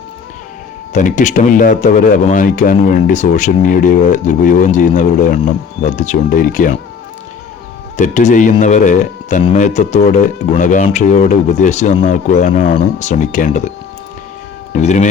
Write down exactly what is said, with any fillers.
തനിക്കിഷ്ടമില്ലാത്തവരെ അപമാനിക്കാൻ വേണ്ടി social media ദുരുപയോഗം ചെയ്യുന്നവരുടെ എണ്ണം വർദ്ധിച്ചുകൊണ്ടേയിരിക്കുകയാണ്. തെറ്റ് ചെയ്യുന്നവരെ തന്മയത്വത്തോടെ ഗുണകാംക്ഷയോടെ ഉപദേശിച്ച് നന്നാക്കുവാനാണ് ശ്രമിക്കേണ്ടത്.